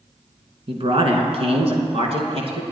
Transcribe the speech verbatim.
He brought out Kane's Arctic Expedition